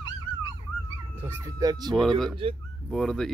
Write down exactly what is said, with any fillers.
Tospikler çimi bu arada, görünce... Bu arada